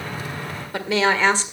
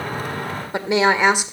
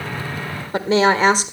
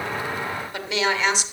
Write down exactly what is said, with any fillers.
But may I ask